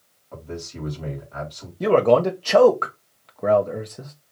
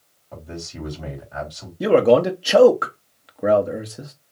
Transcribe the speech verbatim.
Of this he was made absolute. You are going to choke, growled Ursus.